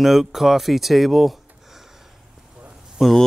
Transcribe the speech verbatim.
Oak coffee table with a little